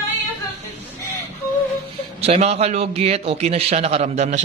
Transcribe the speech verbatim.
So, yung mga kalugit, okay na siya, nakaramdam na siya